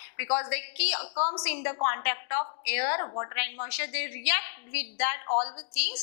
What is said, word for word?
because the key comes in the contact of air, water and moisture. They react with that all the things